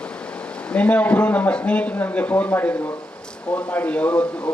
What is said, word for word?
ನಿನ್ನೆ ಒಬ್ಬರು ನಮ್ಮ ಸ್ನೇಹಿತರು ನನಗೆ ಫೋನ್ ಮಾಡಿದರು. ಫೋನ್ ಮಾಡಿ ಅವರು